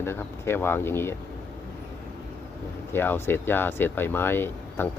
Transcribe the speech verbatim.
นะครับแค่วางอย่างนี้แค่เอาเศษหญ้าเศษใบไม้ต่างๆ